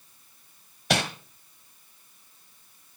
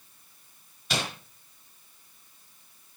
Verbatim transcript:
(no speech)